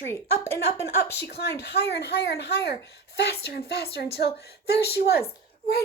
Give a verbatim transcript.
tree. Up and up and up she climbed, higher and higher and higher, faster and faster, until there she was, right